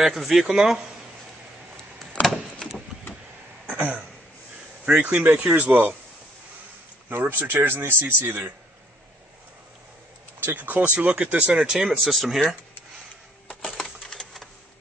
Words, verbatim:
Back of the vehicle now. Very clean back here as well. No rips or tears in these seats either. Take a closer look at this entertainment system here.